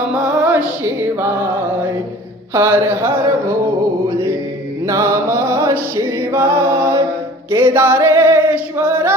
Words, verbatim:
नमः शिवाय, हर हर भोले नमः शिवाय। केदारेश्वर